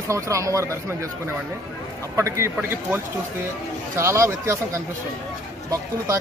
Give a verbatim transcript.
సంవత్సరం అమ్మవారి దర్శనం చేసుకునేవాడిని. అప్పటికి ఇప్పటికీ పోల్చి చూస్తే చాలా వ్యత్యాసం కనిపిస్తుంది. భక్తులు